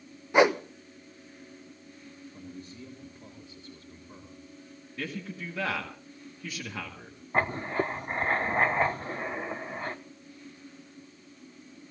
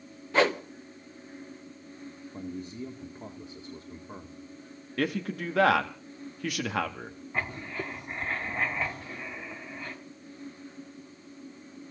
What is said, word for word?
When the museum hypothesis was confirmed. If he could do that, he should have her.